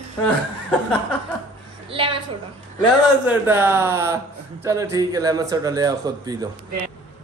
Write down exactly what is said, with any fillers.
Lemon soda lemon soda चलो ठीक है लेमन सोडा ले आओ खुद पी लो।